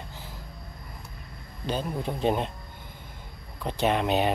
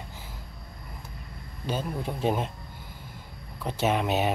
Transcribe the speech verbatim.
đến của chương trình ha. Có cha mẹ